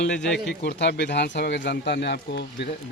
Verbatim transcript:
मान लीजिए कि कुर्था विधानसभा की जनता ने आपको